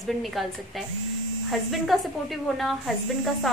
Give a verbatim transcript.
Husband निकाल सकता है। हस्बैंड का सपोर्टिव होना, हस्बैंड का साथ